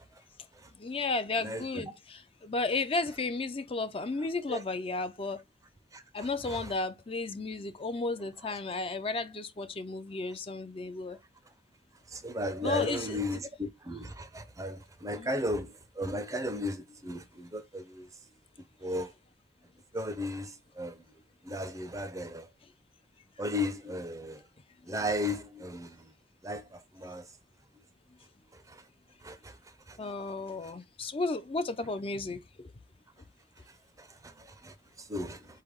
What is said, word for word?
Yeah, they're Like, good. But if that's if you're a music lover, I'm a music lover, yeah, but I'm not someone that plays music almost the time. I I rather just watch a movie or something. But so like me, I no, don't it's really skip you. And my kind of uh, my kind of music too is not always hip hop. I prefer this um that's a bad guy now. All these uh live um live performance. oh, so what what's the type of music? So